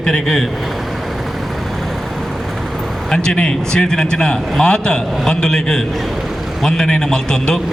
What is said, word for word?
ತೆರೆಗೆ ಅಂಚನೆ ಸೇಳ್ದಿನ ಅಂಚಿನ ಮಾತ ಬಂಧುಲೆಗೆ ವಂದನೆಯನ್ನು ಮಲ್ತೊಂದು